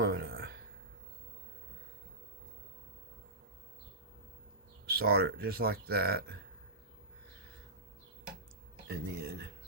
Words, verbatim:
solder it just like that, and then